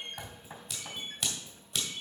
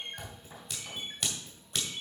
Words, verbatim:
(no speech)